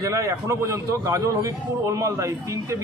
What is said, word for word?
জেলায় এখনো পর্যন্ত গাজল, হবিবপুর, ওলমালদা এই তিনটে